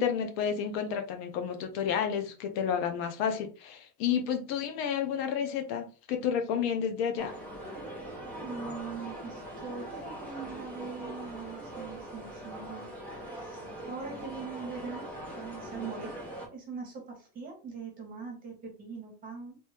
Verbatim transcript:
internet puedes encontrar también como tutoriales que te lo hagan más fácil. Y pues tú dime alguna receta que tú recomiendes de allá. Mm, estoy tratando de hacer sencillo. Ahora que viene el verano, con el salmorejo, es una sopa fría de tomate, pepino, pan.